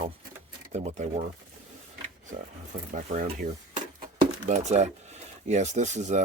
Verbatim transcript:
than what they were. So, I'll put it back around here. But, uh, yes, this is... Uh,